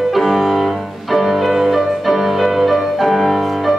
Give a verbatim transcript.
(no speech)